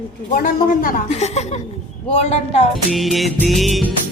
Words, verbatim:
golden మొహందనా gold అంట